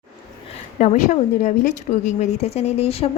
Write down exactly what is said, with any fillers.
নমস্কার বন্ধুরা, village cooking বাড়িতে চ্যানেলে সব